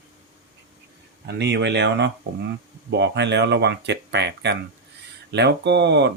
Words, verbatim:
อันนี้ไว้แล้วเนาะผมบอกให้แล้วระวังเจ็ดแปดกันแล้วก็